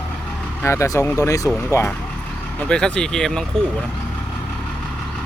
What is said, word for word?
แต่ทรงตัวนี้สูงกว่ามันเป็นคัสซี เค เอ็ม ทั้งคู่นะ